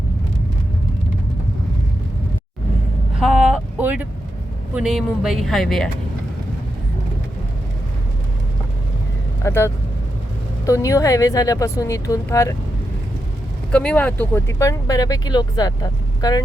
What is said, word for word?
हा old Pune Mumbai highway आहे. आता तो न्यू हायवे झाल्यापासून इथून फार कमी वाहतूक होती, पण बऱ्यापैकी लोक जातात. कारण